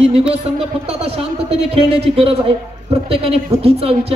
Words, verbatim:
ही निगो संघ फक्त आता शांततेने खेळण्याची गरज आहे. प्रत्येकाने बुद्धीचा विचार